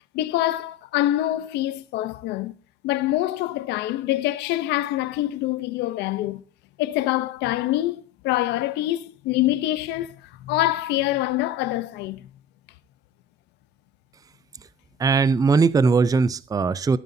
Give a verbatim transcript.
because a no feels personal. But most of the time, rejection has nothing to do with your value. It's about timing, priorities, limitations, or fear on the other side. And money conversions uh, show